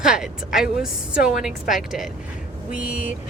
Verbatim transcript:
but I was so unexpected. We